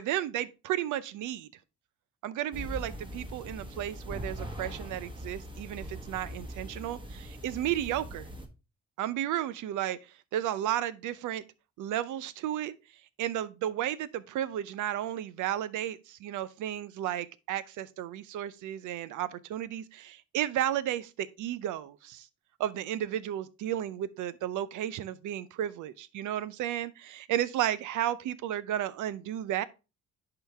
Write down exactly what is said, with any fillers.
them, they pretty much need. I'm going to be real, like the people in the place where there's oppression that exists, even if it's not intentional, is mediocre. I'm be real with you. Like there's a lot of different levels to it. And the, the way that the privilege not only validates, you know, things like access to resources and opportunities, it validates the egos of the individuals dealing with the, the location of being privileged. You know what I'm saying? And it's like how people are gonna undo that